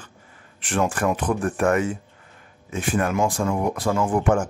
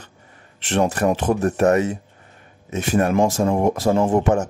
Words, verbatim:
Je suis entré en trop de détails et finalement ça n'en vaut, ça n'en vaut pas la peine.